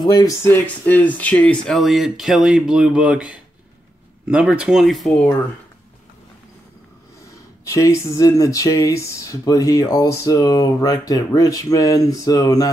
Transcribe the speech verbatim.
Wave six is Chase Elliott, Kelley Blue Book, number twenty-four. Chase is in the chase, but he also wrecked at Richmond, so not